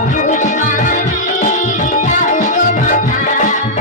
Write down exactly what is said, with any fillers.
(no speech)